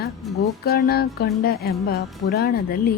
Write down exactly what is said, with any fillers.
ಗೋಕರ್ಣ ಕೊಂಡ ಎಂಬ ಪುರಾಣದಲ್ಲಿ